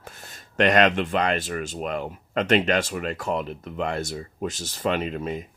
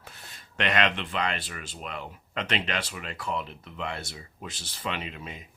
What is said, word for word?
they have the visor as well. I think that's what they called it, the visor, which is funny to me.